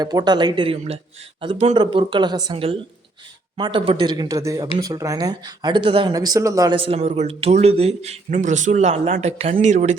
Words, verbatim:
போட்டால் லைட் எரியும்ல, அது போன்ற பொற்கலசங்கள் மாட்டப்பட்டிருக்கின்றது அப்படின்னு சொல்கிறாங்க. அடுத்ததாக நபி ஸல்லல்லாஹு அலைஹி வஸல்லம் அவர்கள் தொழுது இன்னும் ரசூலுல்லாஹ் அல்லாஹ்ட்ட கண்ணீர் வடித்து